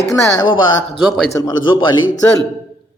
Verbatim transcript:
ऐक ना बाबा, झोपाय चल, मला झोप आली, चल.